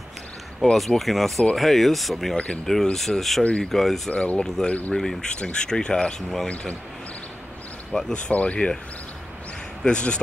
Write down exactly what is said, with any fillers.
While I was walking, I thought, hey, here's something I can do, is uh, show you guys a lot of the really interesting street art in Wellington. Like this fellow here. There's just